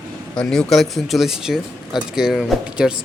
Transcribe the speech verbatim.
new collection চলে এসেছে আজকে টিচার্স